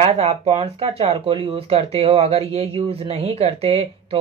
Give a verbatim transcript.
आप पॉन्ड्स का charcoal use करते हो, अगर ये यूज़ नहीं करते तो